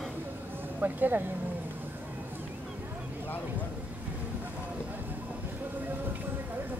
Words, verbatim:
Cualquiera viene.